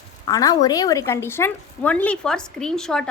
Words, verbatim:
ஆனால் ஒரே ஒரு கண்டிஷன், ஒன்லி ஃபார் ஸ்க்ரீன்ஷாட்